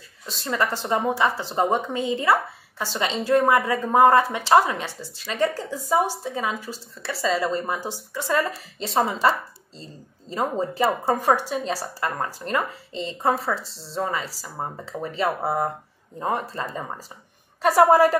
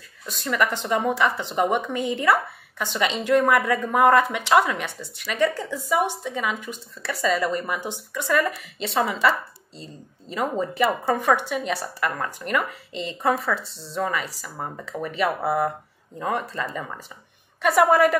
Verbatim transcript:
እሱ ሲመጣ ከሱ ጋር መውጣት ከሱ ጋር ወክ መሄድ ነው ከሱ ጋር ኢንጆይ ማድረግ ማውራት መጫወት ነው የሚያስደስትሽ ነገር ግን እዛው ውስጥ ግን አንቺ ውስጥ ፍቅር ስለሌለ ወይ ማንተ ውስጥ ፍቅር ስለሌለ የሷ መምጣት you know ወዲያው ኮምፎርትን ያሳጣል ማለት ነው you know a comfort zone አይሰማም በቃ ወዲያው you know ትላለ ማለት ነው ከዛ በኋላ